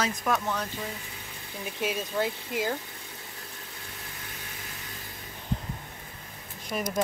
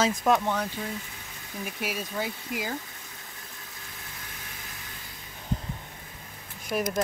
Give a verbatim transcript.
Blind spot monitoring indicators right here. I'll show you the back.